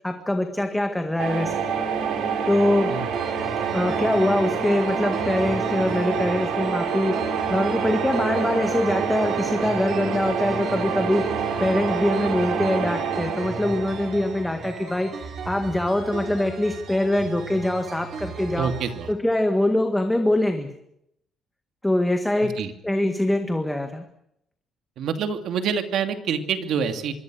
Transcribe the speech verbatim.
आपका बच्चा क्या कर रहा है वैसे? तो अ, क्या हुआ उसके मतलब पेरेंट्स ने और मेरे पेरेंट्स ने माफ़ी माँगनी पड़ी। क्या बार-बार ऐसे जाता है और किसी का घर गंदा होता है तो कभी-कभी पेरेंट्स भी हमें बोलते हैं, डाँटते हैं। तो मतलब उन्होंने भी हमें डाँटा कि भाई आप जाओ तो मतलब एटलीस्ट पैर-वैर धो के जाओ, साफ करके जाओ। ओके तो। तो क्या है वो लोग हमें बोले नहीं। तो ऐसा एक जी। इंसिडेंट हो गया था। मतलब मुझे लगता है ना क्रिकेट जो है ऐसी